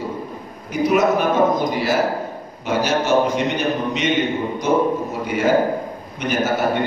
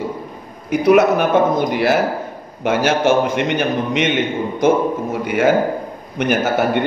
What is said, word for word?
Itulah kenapa kemudian banyak kaum muslimin yang memilih untuk kemudian menyatakan diri